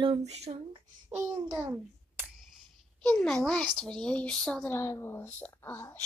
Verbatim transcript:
Armstrong, and um, in my last video you saw that I was uh,